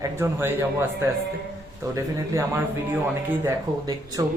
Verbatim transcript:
একজন হয়ে যাব আস্তে আস্তে। তো ডেফিনেটলি আমার ভিডিও অনেকেই দেখো দেখছো